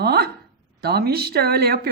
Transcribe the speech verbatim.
Ah, tam işte öyle yapıyor.